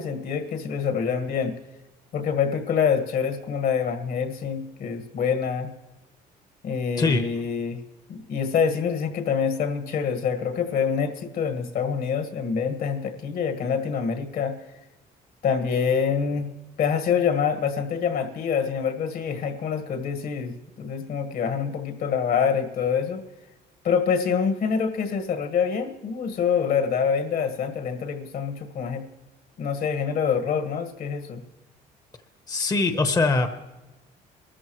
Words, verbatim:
el sentido de que si lo desarrollan bien, porque hay películas chéveres como la de Van Helsing, que es buena, Sí, eh, y esta de cine dicen que también está muy chévere, o sea, creo que fue un éxito en Estados Unidos en ventas, en taquilla, y acá en Latinoamérica también pues, ha sido llama- bastante llamativa, sin embargo, sí, hay como las cosas decís, entonces como que bajan un poquito la vara y todo eso. Pero pues si es un género que se desarrolla bien, uh, eso la verdad vende bastante, a la gente le gusta mucho como es, no sé, género de horror, ¿no? Es que es eso. sí, o sea.